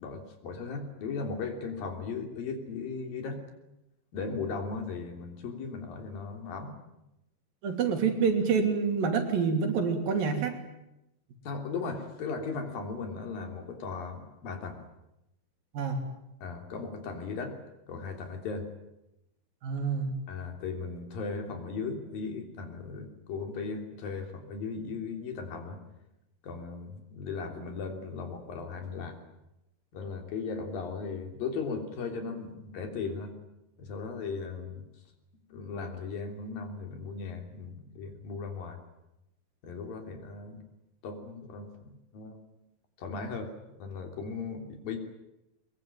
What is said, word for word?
bọ bọ sát sát kiểu như một cái căn phòng ở dưới ở dưới dưới, dưới đất, để mùa đông á, thì mình xuống dưới mình ở cho nó, nó ấm. Ờ, tức là phía bên trên mặt đất thì vẫn còn có nhà khác. Sao đúng rồi, tức là cái văn phòng của mình đó là một cái tòa ba tầng. À. À, có một cái tầng ở dưới đất, còn hai tầng ở trên. À. À, thì mình thuê phòng ở dưới, dưới tầng của công ty, thuê phòng ở dưới dưới dưới tầng hầm á. Còn đi làm thì mình lên lầu một và lầu hai mình làm. Nên là cái giai đoạn đầu thì nói chung là thuê cho nó rẻ tiền thôi. Sau đó thì làm thời gian khoảng năm thì mình mua nhà, thì mua ra ngoài. Thì lúc đó thì nó tốt, nó, nó thoải mái hơn. Nên là cũng bị